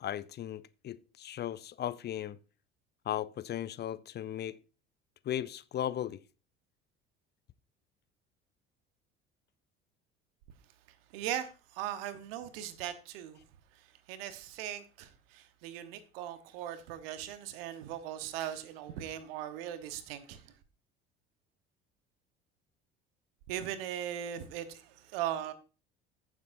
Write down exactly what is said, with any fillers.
I think it shows off him how potential to make waves globally. Yeah, uh, I've noticed that too. And I think the unique uh, chord progressions and vocal styles in O P M are really distinct. Even if it uh,